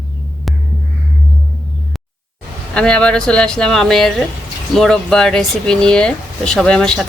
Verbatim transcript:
আমি আবারও চলে আসলাম আমের মোরব্বার রেসিপি নিয়ে। তো সবাই আমার সাথে